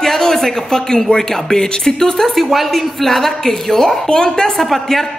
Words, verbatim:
Zapateado es like a fucking workout, bitch. Si tú estás igual de inflada que yo, ponte a zapatear